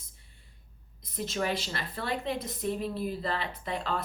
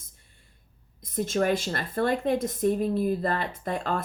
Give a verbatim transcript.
situation. I feel like they're deceiving you that they are